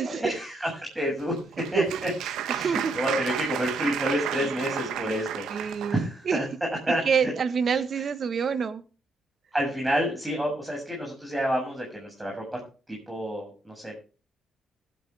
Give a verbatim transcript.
Cállate tú. Voy a tener que comer frijoles tres meses por esto. ¿Y que al final sí se subió o no? Al final, sí, o, o sea, es que nosotros ya vamos de que nuestra ropa tipo, no sé,